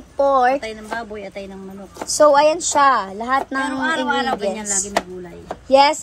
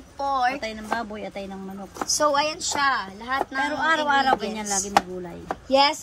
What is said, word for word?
pork. Atay ng baboy, atay ng manok. So, ayan siya. Lahat ng ingredients. Araw-araw ganyan lagi na gulay. Yes.